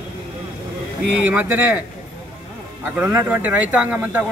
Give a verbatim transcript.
ఈ మధ్యనే అక్కడ ఉన్నటువంటి రైతాంగం అంతా